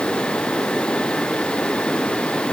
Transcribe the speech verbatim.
(no speech)